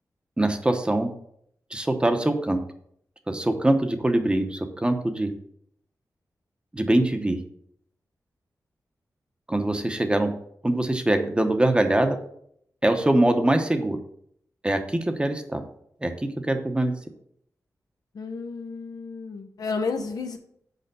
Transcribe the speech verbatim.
Na situação de soltar o seu canto, o seu canto de colibri, o seu canto de de bem-te-vi. Quando você chegar no quando você estiver dando gargalhada, é o seu modo mais seguro. "É aqui que eu quero estar, é aqui que eu quero permanecer". Hum, pelo menos vis